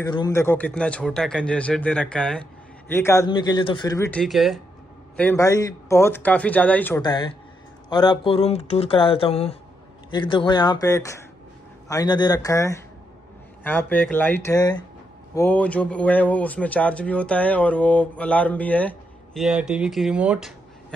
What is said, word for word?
Room देखो कितना छोटा कंजेस्टेड दे रखा है, एक आदमी के लिए तो फिर भी ठीक है, लेकिन भाई बहुत काफ़ी ज़्यादा ही छोटा है। और आपको रूम टूर करा देता हूँ। एक देखो यहाँ पे एक आईना दे रखा है, यहाँ पे एक लाइट है, वो जो वो है वो उसमें चार्ज भी होता है और वो अलार्म भी है। ये है टीवी की रिमोट।